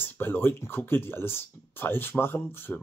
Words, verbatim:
ich bei Leuten gucke, die alles falsch machen, für